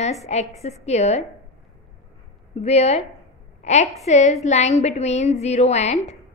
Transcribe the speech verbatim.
x square, where x is lying between zero and